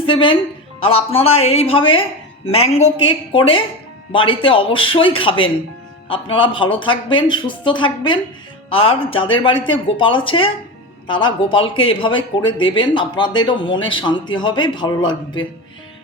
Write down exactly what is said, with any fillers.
দেবেন আর আপনারা এইভাবে ম্যাঙ্গো কেক করে বাড়িতে অবশ্যই খাবেন। আপনারা ভালো থাকবেন, সুস্থ থাকবেন, আর যাদের বাড়িতে গোপাল আছে তারা গোপালকে এভাবে করে দেবেন, আপনাদেরও মনে শান্তি হবে, ভালো লাগবে।